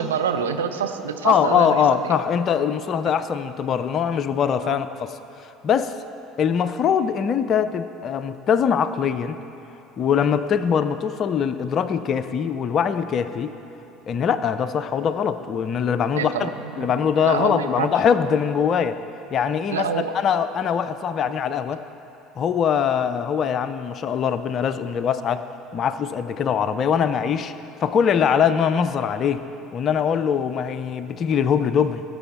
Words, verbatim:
برر له انت بتفصل بتفصل اه اه اه صح. انت المصطلح ده احسن من تبرر، ان هو مش ببرر فعلا تفصل، بس المفروض ان انت تبقى متزن عقليا، ولما بتكبر بتوصل للادراك الكافي والوعي الكافي ان لا ده صح وده غلط، وان اللي بعمله ده حقد، اللي بعمله ده غلط، اللي بعمله ده حقد من جوايا. يعني ايه مثلا انا انا واحد صاحبي قاعدين على القهوه، هو هو يا عم ما شاء الله ربنا رزقه من الواسعه ومعاه فلوس قد كده وعربيه وانا معيش، فكل اللي عليا ان انا انظر عليه وان انا اقول له ما هي بتيجي للهبل دبل